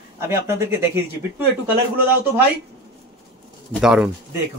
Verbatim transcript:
আমি আপনাদেরকে দেখিয়ে দিচ্ছি। বিট্টু একটু কালার গুলো দাও তো ভাই, দারুন দেখো।